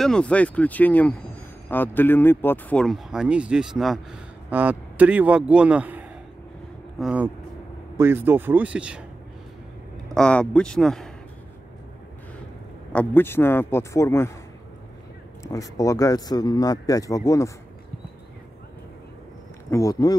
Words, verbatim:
цену за исключением а, длины платформ. Они здесь на а, три вагона а, поездов Русич, а обычно, обычно платформы располагаются на пять вагонов. Вот. Ну и